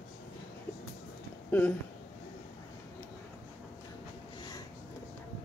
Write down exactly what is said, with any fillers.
Mm.